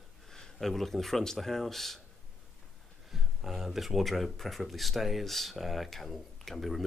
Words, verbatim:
overlooking the front of the house. Uh, this wardrobe preferably stays, uh, can, can be removed.